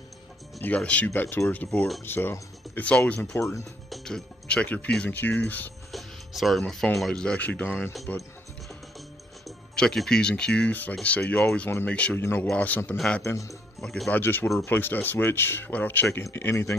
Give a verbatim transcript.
you got to shoot back towards the board. So it's always important to check your P's and Q's. Sorry, my phone light is actually dying, but check your P's and Q's. Like I said, you always want to make sure you know why something happened. Like if I just would have replaced that switch without checking anything